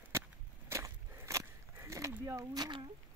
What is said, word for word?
Biar una